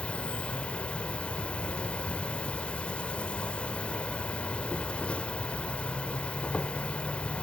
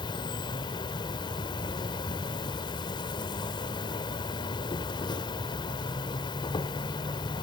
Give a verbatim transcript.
(no speech)